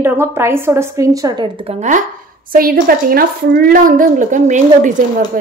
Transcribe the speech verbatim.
பிரைஸோட screenshot எடுத்துக்கோங்க. So இது பார்த்தீங்கன்னா ஃபுல்லாக வந்து உங்களுக்கு மேங்கோ டிசைன் ஒர்க்